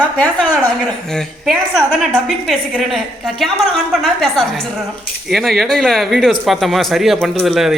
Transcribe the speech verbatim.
பேசாதடாங்கிற பேசாத நான் dubbing பேசிக்கிறேன்னு camera on பண்ணா பேச ஆரம்பிச்சிடுறேன். ஏன்னா இடையில வீடியோஸ் பார்த்தோமா சரியா பண்றது இல்லை.